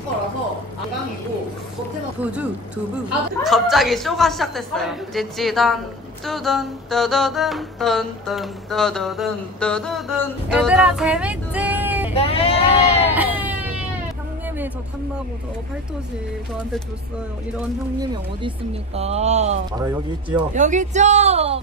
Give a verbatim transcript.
거라서 안강이고 겉에만 두두 두부. 갑자기 쇼가 시작됐어요. 찌찌단 뚜든 떠더든 뜬뜬 떠더든 떠더든. 얘들아 재밌지? 네. 형님이 저 탄다고 저 팔토시 저한테 줬어요. 이런 형님이 어디 있습니까? 바로 여기 있지요. 여기 있죠?